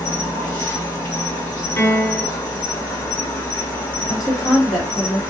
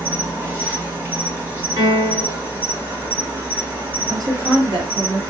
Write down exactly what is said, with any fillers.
Once you find that moment,